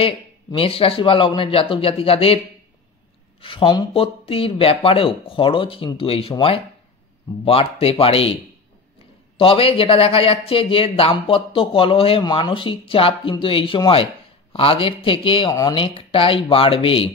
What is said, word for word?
মেষ রাশি বা লগ্নের জাতক জাতিকাদের সম্পত্তির ব্যাপারেও খরচ কিন্তু এই সময় বাড়তে পারে। তবে যেটা দেখা যাচ্ছে যে দাম্পত্য কলহে মানসিক চাপ কিন্তু এই সময় আগের থেকে অনেকটাই বাড়বে।